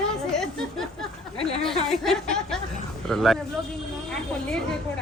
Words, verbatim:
blogging